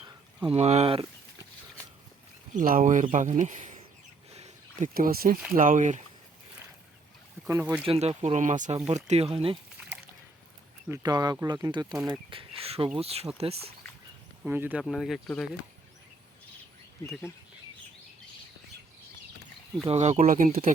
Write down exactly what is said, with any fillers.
আমার লাউয়ের বাগানে দেখতে পাচ্ছেন লাউয়ের এখনো পর্যন্ত পুরো মাছা ভর্তি হয়নি, ডগাগুলো কিন্তু অনেক সবুজ সতেজ। আমি যদি আপনাদেরকে একটু দেখে দেখেন ডগাগুলো কিন্তু